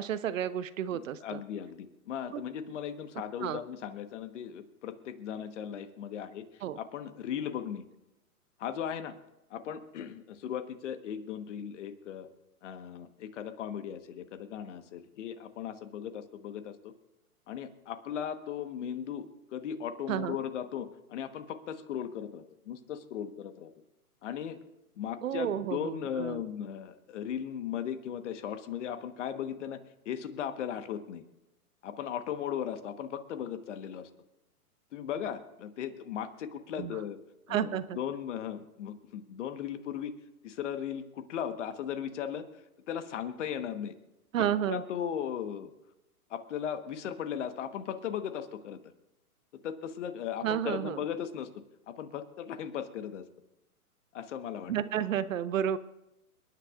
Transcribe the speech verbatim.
अशा सगळ्या गोष्टी होत असतात. अगदी, अगदी. मग आता म्हणजे तुम्हाला एकदम साधं हां. उदाहरण सांगायचं ना, ते प्रत्येक जणाच्या लाईफमध्ये आहे. हो. आपण रील बघणे. हा जो आहे ना, आपण सुरुवातीचं एक दोन रील एक अ, एखादा कॉमेडी असेल, एखादं गाणं असेल, हे आपण असं बघत असतो, बघत असतो आणि आपला तो मेंदू कधी ऑटो हां, हां. मोडवर जातो आणि आपण फक्त स्क्रोल करत राहतो. नुसतं स्क्रोल करत राहतो आणि मागच्या ओह! हो, हो. दोन हं. अ, अ, रीलमध्ये किंवा त्या शॉर्ट्समध्ये आपण काय बघितलं ना, हे सुद्धा आपल्याला आठवत नाही. आपण ऑटो मोडवर असतो. आपण फक्त बघत चाललेलो असतो. तुम्ही बघा ते मागचे कुठलाच अ, अ, दोन अ, दोन रील पूर्वी तिसरा रील कुठला होता असं जर विचारलं, तर त्याला सांगता येणार नाही. हां, इतका हां. तो आपल्याला विसर पडलेला असतो. आपण फक्त बघत असतो खरं तर. तर तसं अ, आपण हां, हां, खरं तर हां. बघतच नसतो. आपण फक्त टाईमपास करत असतो. असं मला वाटतं. बरोबर.